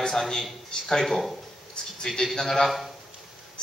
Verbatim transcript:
さんにしっかりと突きついていきながら